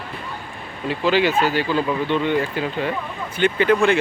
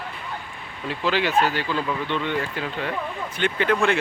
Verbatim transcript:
উনি পড়ে গেছে যে কোনোভাবে দৌড়ে অ্যাক্সিডেন্ট হয়ে স্লিপ কেটে পড়ে গেছে।